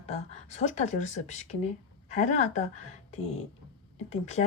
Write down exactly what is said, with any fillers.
одоо сул тал ерөөсөө биш гинэ. Харин одоо тийм тийм